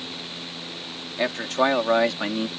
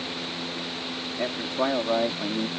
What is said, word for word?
After a trial rise by Neil